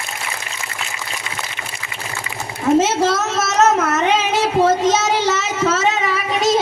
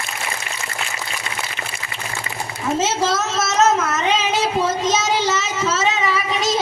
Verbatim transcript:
અમે ગામ વાળો મારે એની પોતિયારી લાજ થોરે રાખડી